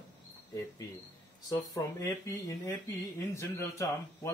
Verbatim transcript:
A P. So from A P, in A P, in general term, what